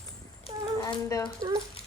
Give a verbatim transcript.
and uh,